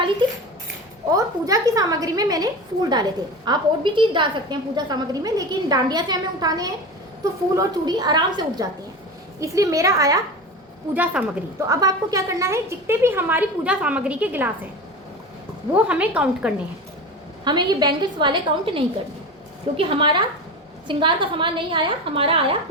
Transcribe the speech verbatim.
डाली थी और पूजा की सामग्री में मैंने फूल डाले थे। आप और भी चीज़ डाल सकते हैं पूजा सामग्री में, लेकिन डांडिया से हमें उठाने हैं तो फूल और चूड़ी आराम से उठ जाती हैं, इसलिए मेरा आया पूजा सामग्री। तो अब आपको क्या करना है, जितने भी हमारी पूजा सामग्री के गिलास हैं वो हमें काउंट करने हैं। हमें ये बैंगल्स वाले काउंट नहीं करने, क्योंकि हमारा श्रृंगार का सामान नहीं आया, हमारा आया